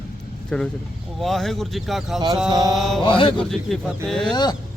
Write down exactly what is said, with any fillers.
ਚਲੋ ਚਲੋ। ਵਾਹਿਗੁਰੂ ਜੀ ਕਾ ਖਾਲਸਾ, ਵਾਹਿਗੁਰੂ ਜੀ ਕੀ ਫਤਿਹ।